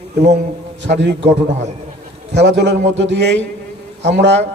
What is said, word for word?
এবং শারীরিক গঠন হয়। খেলাধুলার মধ্য দিয়েই আমরা